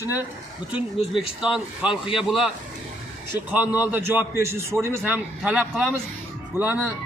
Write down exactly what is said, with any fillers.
Bütün O'zbekiston xalqiga bular shu qonun oldida javob berishini so'raymiz ham talab qilamiz. Bularni